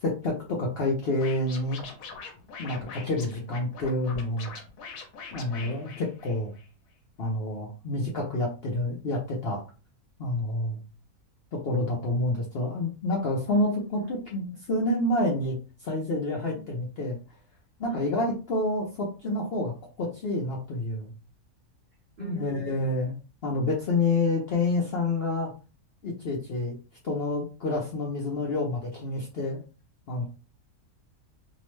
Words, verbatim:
接客とか会計になんかかける時間っていうのもあの結構あの短くやってるやってたあのところだと思うんですが、なんかその時数年前にサイゼリヤ入ってみて、なんか意外とそっちの方が心地いいなという。うん。で、あの別に店員さんがいちいち人のグラスの水の量まで気にしてあの